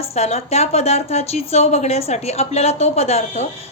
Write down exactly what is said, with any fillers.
असताना त्या पदार्थाची चव बघण्यासाठी आपल्याला तो पदार्थ